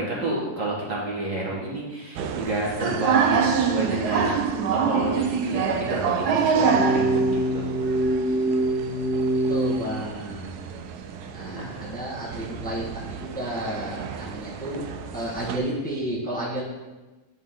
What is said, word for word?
Mereka tuh kalau kita pilih hero ini nggak terbawa sesuai dengan normal kita kita pilih. Tuh bang, nah, ada atlet lain juga namanya tuh uh, agility. Kalau agility